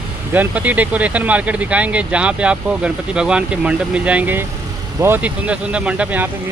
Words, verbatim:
Ganpati decoration market दिखाएंगे, जहाँ पे आपको गणपति भगवान के मंडप मिल जाएंगे। बहुत ही सुंदर सुंदर मंडप यहाँ पे